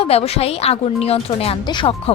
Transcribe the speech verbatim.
ব্যবসায়ী আগুন নিয়ন্ত্রণে আনতে সক্ষম।